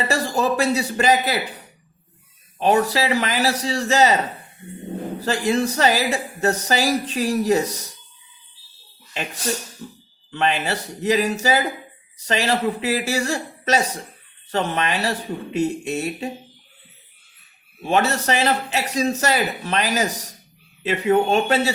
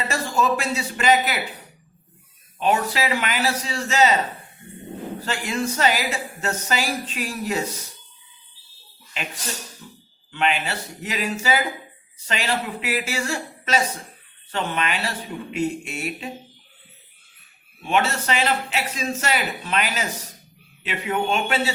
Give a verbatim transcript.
Let us open this bracket. Outside minus is there. So inside the sign changes. X minus. Here inside sign of fifty-eight is plus. So minus fifty-eight. What is the sign of x inside? Minus. If you open this